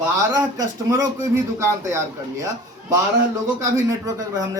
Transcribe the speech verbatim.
बारह कस्टमरों की भी दुकान तैयार कर लिया, बारह लोगों का भी नेटवर्क अगर हमने